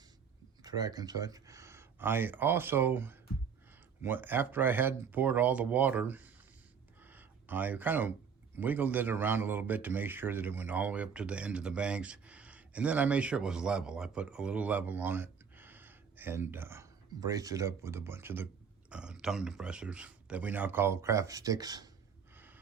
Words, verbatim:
track and such. I also, after I had poured all the water, I kind of wiggled it around a little bit to make sure that it went all the way up to the end of the banks. And then I made sure it was level. I put a little level on it and uh, braced it up with a bunch of the uh, tongue depressors that we now call craft sticks.